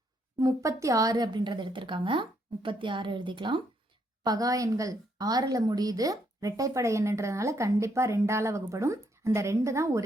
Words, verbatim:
முப்பத்தி ஆறு அப்படின்றத எடுத்திருக்காங்க. முப்பத்தி ஆறு எழுதிக்கலாம். பகா எண்கள் ஆறில் முடியுது. இரட்டைப்படை எண்ணுன்றதுனால கண்டிப்பாக ரெண்டால் வகுப்படும். அந்த ரெண்டு தான் ஒரு